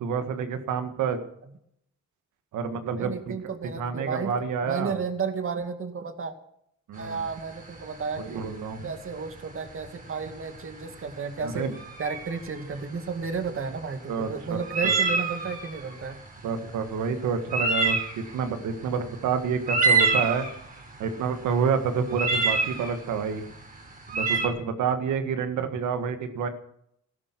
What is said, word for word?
सुबह से लेके शाम तक। और मतलब नहीं जब नहीं, सिख, तुमको मेहनत की सिखाने का भाई, बारी आया। मैंने रेंडर के बारे में तुमको बताया। हम्म। हाँ, मैंने तुमको बताया वही कि बोल रहा हूँ। कैसे होस्ट होता है, कैसे फाइल में चेंजेस करते हैं, कैसे अरे कैरेक्टर चेंज करते हैं, ये सब मेरे बताया ना भाई तो तुमको, अच्छा मतलब क्रेडिट तो अच्छा। लेना बनता है कि नहीं बनता है। बस बस वही तो अच्छा लगा, बस इतना बस इतना बस बता दिए कैसे होता है। इतना तो हो जाता तो पूरा फिर बाकी तो अलग था भाई। बस ऊपर से बता दिए कि रेंडर पे जाओ भाई, डिप्लॉय